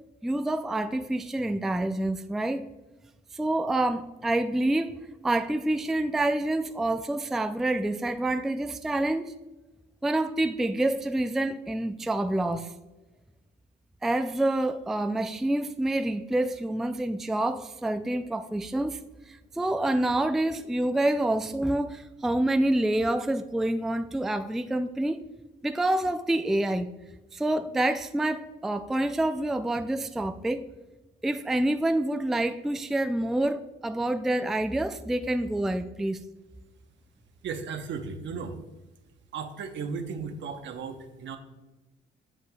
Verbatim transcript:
use of artificial intelligence, right? So um, I believe artificial intelligence also several disadvantages challenge. One of the biggest reason in job loss, as uh, uh, machines may replace humans in jobs, certain professions. So uh, nowadays, you guys also know how many layoff is going on to every company because of the A I. So that's my uh, point of view about this topic. If anyone would like to share more about their ideas, they can go ahead, please. Yes, absolutely. You know, after everything we talked about in our